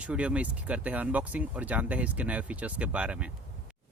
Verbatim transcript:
Video में इसकी करते हैं अनबॉक्सिंग और जानते हैं इसके नए फीचर्स के बारे में।